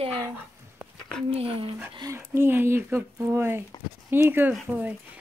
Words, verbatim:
Yeah. Yeah. Yeah, you good boy. You good boy.